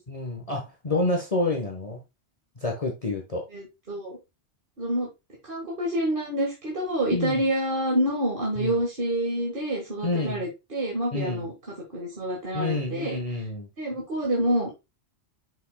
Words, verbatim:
うん。あ、どんなストーリーなの？ざくっていうと。えっと、その、韓国人なんですけど、イタリうん。アの、あの、養うん。子で育てらうん。れて、マフィアのうん。家族に育てうん。られて、うん。で、向こうでも、